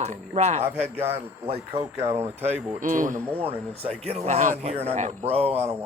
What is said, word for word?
ten years. Right. I've had guys lay coke out on a table at mm. two in the morning and say, get a line here. And I go, bro, I don't want